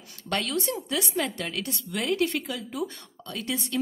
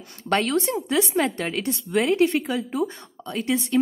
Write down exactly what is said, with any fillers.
By using this method, it is very difficult to, uh, it is